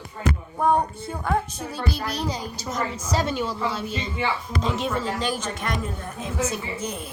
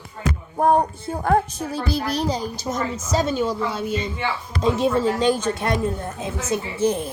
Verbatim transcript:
Well, he'll actually be renamed to one hundred seven-year-old Larian and given a major cannula every single year.